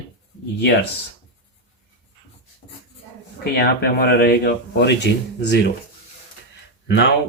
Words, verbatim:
Years. Okay, यहाँ पे हमारा रहेगा ओरिजिन जीरो। नाउ